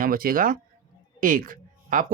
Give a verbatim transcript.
यहाँ बचेगा एक। आपको